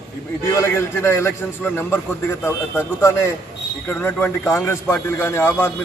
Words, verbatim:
ఇటీవల గెలిచిన ఎలక్షన్స్ లో నెంబర్ కొద్దిగా తగ్గుతానే ఇక్కడ ఉన్నటువంటి కాంగ్రెస్ పార్టీలు కానీ ఆమ్ ఆద్మీ